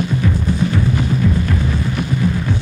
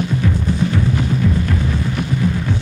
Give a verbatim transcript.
(no speech)